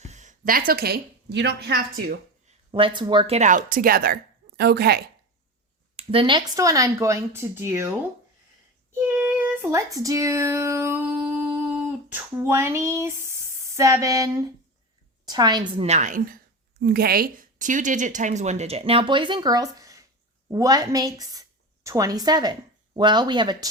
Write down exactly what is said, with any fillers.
That's okay. You don't have to. Let's work it out together. Okay. The next one I'm going to do is, let's do twenty-seven times nine. Okay. Two digit times one digit. Now, boys and girls, what makes twenty-seven? Well, we have a